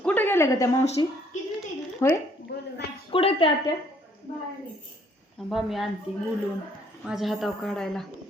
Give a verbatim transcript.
कुठे गेल्या का त्या मावशी? होय कुठे त्या आत्या? थांबा मी आणते बोलून माझ्या हातावर काढायला.